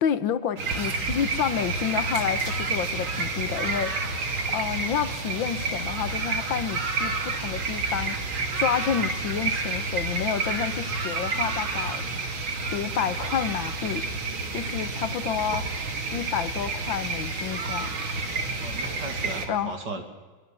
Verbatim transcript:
对，如果你是算美金的话来说，其实我觉得挺低的，因为呃你要体验潜的话，就是他带你去不同的地方，抓着你体验潜水，你没有真正去学的话，大概五百块马币，就是差不多一百多块美金这样。然后划算。